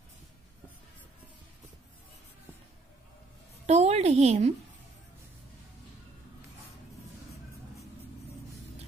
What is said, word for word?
told him